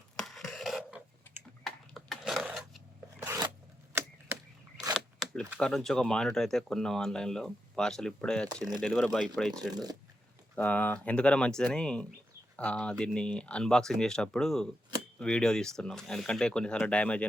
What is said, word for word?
Flipkart నుంచి ఒక monitor అయితే కొన్నాం ఆన్లైన్లో. పార్సల్ ఇప్పుడే వచ్చింది, డెలివరీ బాయ్ ఇప్పుడే ఇచ్చిండు. ఎందుకన్నా మంచిదని దీన్ని అన్బాక్సింగ్ చేసేటప్పుడు వీడియో తీస్తున్నాం, ఎందుకంటే కొన్నిసార్లు డ్యామేజ్